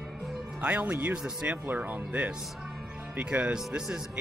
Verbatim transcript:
I only use the sampler on this because this is